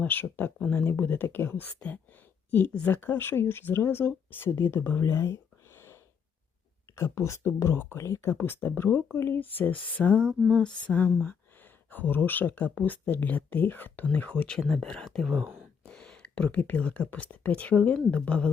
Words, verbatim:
що так вона не буде таке густе. І закашую ж зразу сюди додаю капусту брокколі. Капуста брокколі – це сама-сама хороша капуста для тих, хто не хоче набирати вагу. Прокипіла капуста п'ять хвилин, додала